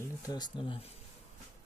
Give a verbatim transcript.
Letestneme.